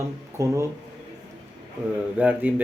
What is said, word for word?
Konu verdiğim